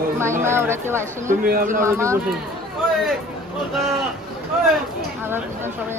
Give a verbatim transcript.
মাইমা ওরা কেউ আসেনি, মামা আবার সবাই